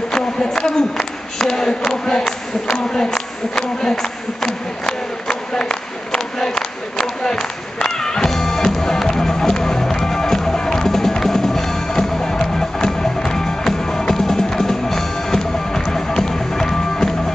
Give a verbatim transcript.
complexe, à vous. J'ai le complexe, le complexe, le complexe, le complexe. J'ai le complexe, le complexe, le complexe.